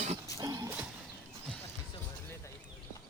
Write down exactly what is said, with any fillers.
(no speech)